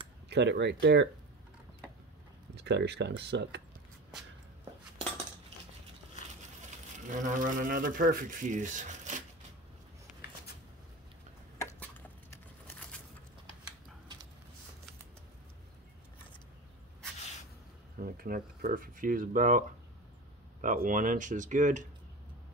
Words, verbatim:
cut it right there. These cutters kind of suck. And then I run another perfect fuse. I'm going to connect the perfect fuse about, about one inch is good.